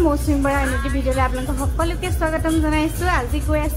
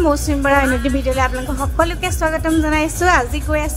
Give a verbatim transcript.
মৌচুমী বৰা এনটি ভিডিঅ'লৈ আপোনালোকক সকলোকে স্বাগতম জনাইছো। আজি গৈ